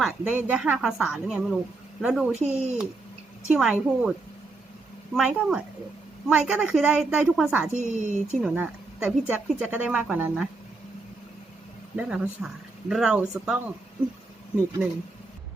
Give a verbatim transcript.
ได้ได้ห้าภาษาหรือไงไม่รู้แล้วดูที่ที่ไมค์พูดไมค์ก็เหมือนไมค์ก็คือได้ได้ทุกภาษาที่ที่หนูน่ะแต่พี่แจ็คพี่แจ็คก็ได้มากกว่านั้นนะได้หลายภาษาเราจะต้องนิดนึง